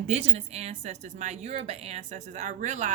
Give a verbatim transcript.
indigenous ancestors, my Yoruba ancestors, I realized